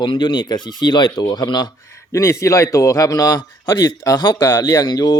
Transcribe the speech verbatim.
ผมอยู่นี่ก็สิสี่ร้อยตัวครับเนาะอยู่นี่สี่ร้อยตัวครับเนาะเฮาสิเอ่อเฮาก็เลี้ยงอยู่